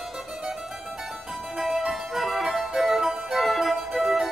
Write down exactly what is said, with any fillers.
(no speech)